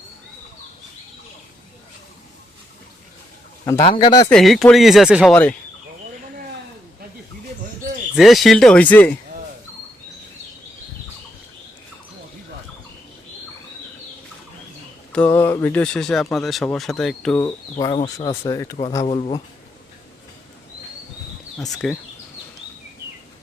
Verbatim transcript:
ধান কাটা আজকে হিক পড়ে গেছে আজকে সবারে, যে শিলটা হয়েছে। তো ভিডিও শেষে আপনাদের সবার সাথে একটু পরামর্শ আছে, একটু কথা বলবো আজকে।